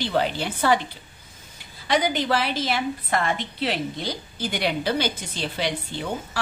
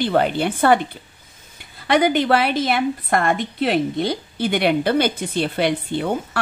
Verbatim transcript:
Divide ചെയ്യാൻ സാധിക്കും. അത് ഡിവൈഡ് ചെയ്യാൻ സാധിക്കുമെങ്കിൽ ഇത് രണ്ടും H C F L C എവും